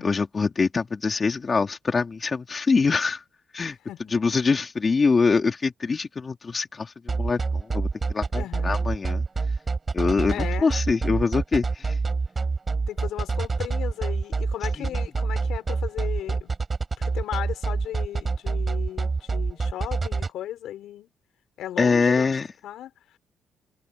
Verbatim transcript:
Hoje eu acordei e tava dezesseis graus. Pra mim isso é muito frio. Eu tô de blusa de frio. Eu, eu fiquei triste que eu não trouxe calça de moletom. Eu vou ter que ir lá comprar Aham. amanhã. Eu, eu não É, trouxe. Eu vou fazer o quê? tem que fazer umas comprinhas aí. E como é Sim. que, como é, que é pra fazer? Porque tem uma área só de, de, de shopping e coisa, e é longe de onde É. tu tá.